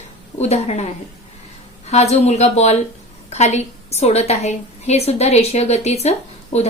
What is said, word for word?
उदाहरणं आहेत. हा जो मुलगा बॉल खाली सोडत आहे हे सुद्धा रेषीय गतीचं उदाहरण